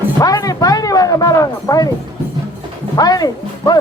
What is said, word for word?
பயணி பயணி வாங்க மேல வாங்க பயணி பயணி